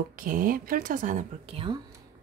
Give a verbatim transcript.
이렇게 펼쳐서 하나 볼게요.